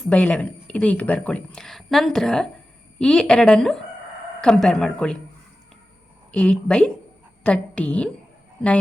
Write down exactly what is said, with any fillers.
By eleven ಇದು ಹೀಗೆ ಬರ್ಕೊಳ್ಳಿ. ನಂತರ ಈ ಎರಡನ್ನು ಕಂಪೇರ್ ಮಾಡ್ಕೊಳ್ಳಿ. Eight by thirteen